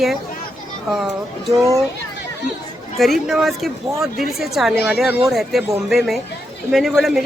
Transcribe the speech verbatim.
जो गरीब नवाज के बहुत दिल से चाहने वाले और वो रहते बॉम्बे में, तो मैंने बोला मेरी